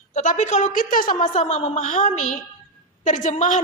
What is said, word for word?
Tetapi kalau kita sama-sama memahami terjemahan